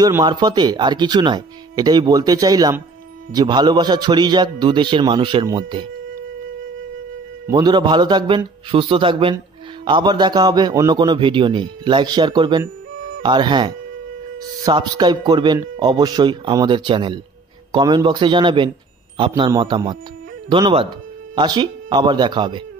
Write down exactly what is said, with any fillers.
ভিডিওর মারফতে আর কিছু নয়, এটাই বলতে চাইলাম যে ভালোবাসা ছড়িয়ে যাক দু দেশের মানুষের মধ্যে। বন্ধুরা ভালো থাকবেন, সুস্থ থাকবেন, আবার দেখা হবে অন্য কোনো ভিডিও নিয়ে। লাইক শেয়ার করবেন, আর হ্যাঁ সাবস্ক্রাইব করবেন অবশ্যই আমাদের চ্যানেল। কমেন্ট বক্সে জানাবেন আপনার মতামত। ধন্যবাদ, আসি, আবার দেখা হবে।